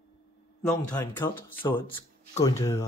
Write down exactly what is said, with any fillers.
long time cut, so it's going to